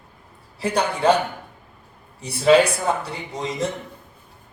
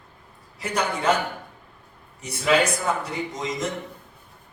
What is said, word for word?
회당이란 이스라엘 사람들이 모이는